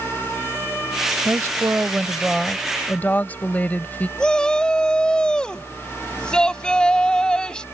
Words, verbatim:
No squirrel went abroad. A dog's belated feet.